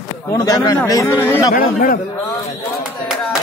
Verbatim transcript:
phone please